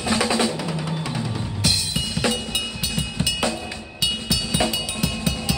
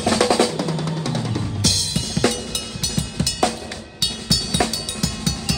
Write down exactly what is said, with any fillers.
(no speech)